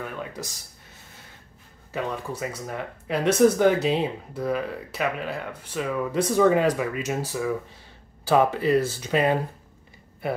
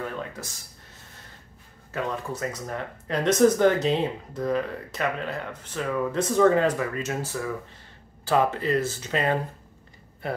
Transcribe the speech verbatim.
really like this. Got a lot of cool things in that. And this is the game, the cabinet I have. So this is organized by region. So top is Japan,